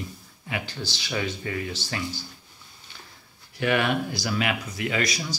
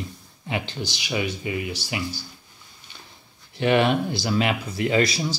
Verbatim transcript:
atlas shows various things. Here is a map of the oceans.